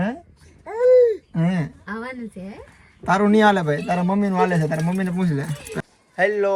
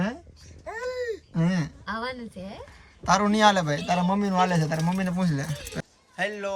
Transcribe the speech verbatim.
હે આવવાનું છે તારું નહીં હાલે ભાઈ તારા મમ્મી નું હાલે છે તારા મમ્મી ને પૂછ લે હેલો